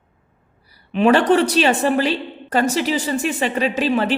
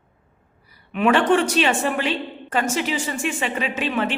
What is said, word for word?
Modakuruchi Assembly Constituency Secretary Madi